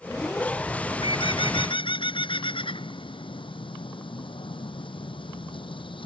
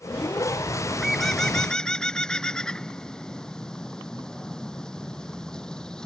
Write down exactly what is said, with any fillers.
(no speech)